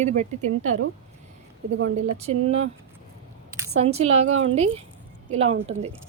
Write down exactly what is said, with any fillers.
ఇది పెట్టి తింటారు. ఇదిగోండి ఇలా చిన్న సంచిలాగా ఉండి ఇలా ఉంటుంది.